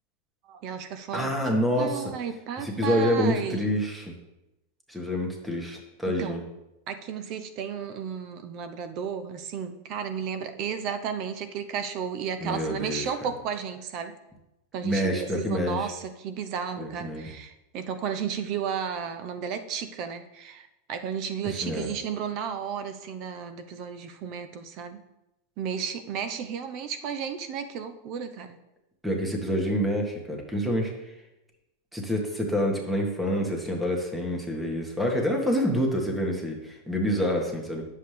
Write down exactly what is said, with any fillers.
E ela fica falando, Ah, nossa, papai, esse episódio é muito papai. triste. Esse episódio é muito triste, Então, tadinho. aqui no sítio tem um, um, um labrador, assim, cara, me lembra exatamente aquele cachorro. E aquela Meu cena Deus, mexeu um pouco cara. com a gente, sabe? Então a gente viu Mexe, pior assim, que falou, mexe. nossa, que bizarro, Pior que cara. mexe. Então quando a gente viu a. O nome dela é Tika, né? Aí quando a gente viu a Tika, a gente É. lembrou na hora, assim, da, do episódio de Fullmetal, sabe? Mexe, mexe realmente com a gente, né? Que loucura, cara. Pior que esse episódio mexe, cara. Principalmente se você você tá, tipo, na infância, assim, adolescência, e vê isso. Acho que até na fase adulta você vendo isso aí. É meio bizarro, assim, sabe?